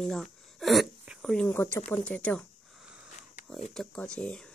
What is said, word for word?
올린 거 첫 번째죠. 어, 이때까지